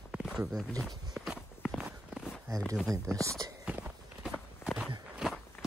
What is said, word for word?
probably. I'll do my best.